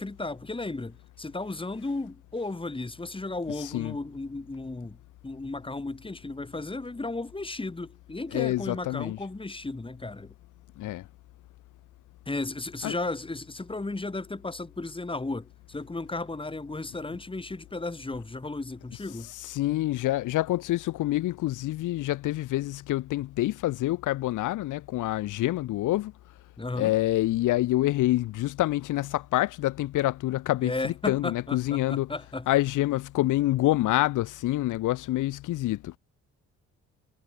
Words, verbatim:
fritar. Porque lembra, você tá usando ovo ali. Se você jogar o ovo no, Sim. no, no, no macarrão muito quente, o que ele vai fazer? Vai virar um ovo mexido. Ninguém quer É, comer macarrão com exatamente. ovo mexido, né, cara? É. É, você Ah, já, você provavelmente já deve ter passado por isso aí na rua. Você vai comer um carbonara em algum restaurante e vem cheio de pedaços de ovo. Já rolou isso aí contigo? sim, já, já aconteceu isso comigo. Inclusive, já teve vezes que eu tentei fazer o carbonara, né, com a gema do ovo. Aham. É, e aí eu errei justamente nessa parte da temperatura, acabei É. fritando, né, cozinhando a gema, ficou meio engomado assim, um negócio meio esquisito.